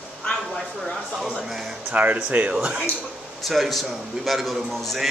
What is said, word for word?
I was like, for real, I saw like, man. Tired as hell. Tell you something, we about to go to Mosaic.